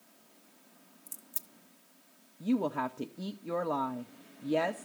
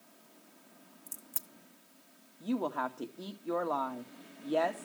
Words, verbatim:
You will have to eat your life. Yes,